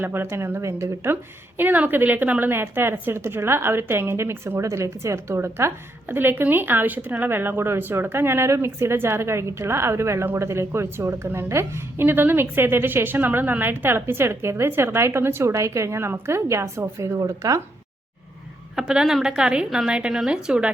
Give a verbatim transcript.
നല്ലപോലെ തന്നെ ഒന്ന് വെന്ത് കിട്ടും. ഇനി നമുക്കിതിലേക്ക് നമ്മൾ നേരത്തെ അരച്ചെടുത്തിട്ടുള്ള ആ ഒരു തേങ്ങേൻ്റെ മിക്സും കൂടെ ഇതിലേക്ക് ചേർത്ത് കൊടുക്കുക. അതിലേക്ക് ഇനി ആവശ്യത്തിനുള്ള വെള്ളം കൂടെ ഒഴിച്ചു കൊടുക്കുക. ഞാനൊരു മിക്സിയുടെ ജാർ കഴുകിയിട്ടുള്ള ആ ഒരു വെള്ളം കൂടെ ഇതിലേക്ക് ഒഴിച്ചു കൊടുക്കുന്നുണ്ട്. ഇനി ഇതൊന്ന് മിക്സ് ചെയ്തതിന് ശേഷം നമ്മൾ നന്നായിട്ട് തിളപ്പിച്ചെടുക്കരുത്. ചെറുതായിട്ടൊന്ന് ചൂടായി കഴിഞ്ഞാൽ നമുക്ക് ഗ്യാസ് ഓഫ് ചെയ്ത് കൊടുക്കാം. അപ്പോൾ തന്നെ നമ്മുടെ കറി നന്നായിട്ട് തന്നെ ഒന്ന് ചൂടാക്കി